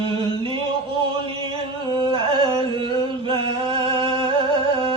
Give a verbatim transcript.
لأولي الألباب.